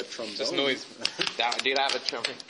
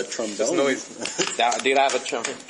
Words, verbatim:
Trombone. Just noise. Dude, I have a trumpet.